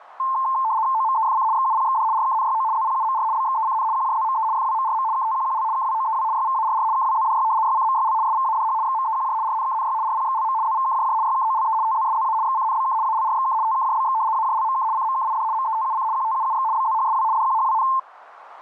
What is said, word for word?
(no speech)